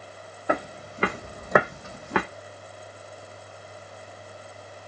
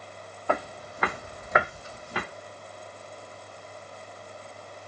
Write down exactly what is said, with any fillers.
(no speech)